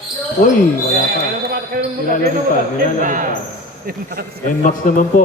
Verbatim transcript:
Uy, wala pa. Nilalamig pa, nilalamig pa. N MAX naman po.